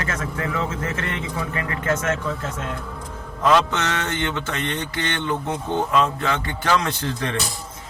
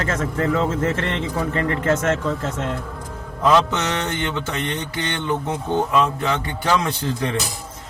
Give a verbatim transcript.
कह सकते हैं, लोग देख रहे हैं कि कौन कैंडिडेट कैसा है, कौन कैसा है। आप ये बताइए कि लोगों को आप जाके क्या मैसेज दे रहे हैं?